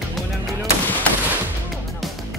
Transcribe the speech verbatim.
Unang bilog.